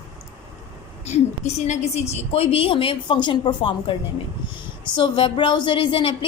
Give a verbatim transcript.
किसी ना किसी चीज़ कोई भी हमें फंक्शन परफॉर्म करने में. So web browser is an